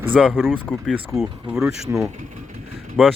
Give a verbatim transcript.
загрузку піску вручну.